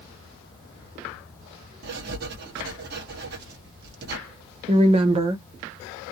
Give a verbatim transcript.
And remember,